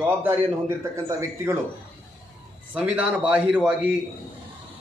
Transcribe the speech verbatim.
ಜವಾಬ್ದಾರಿಯನ್ನು ಹೊಂದಿರತಕ್ಕಂಥ ವ್ಯಕ್ತಿಗಳು ಸಂವಿಧಾನ ಬಾಹಿರವಾಗಿ